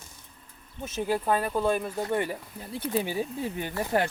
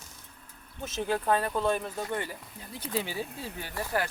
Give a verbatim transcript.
Bu şekilde kaynak olayımız da böyle. Yani iki demiri birbirine ters